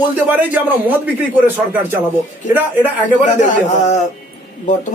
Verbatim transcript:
বলতে পারে যে আমরা মদ বিক্রি করে সরকার চালাবো, এটা এটা একেবারে